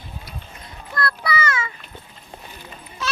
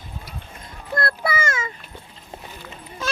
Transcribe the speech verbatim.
Papa.